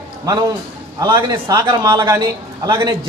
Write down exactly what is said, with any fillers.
మనం అలాగనే సాగరమాల కానీ అలాగనే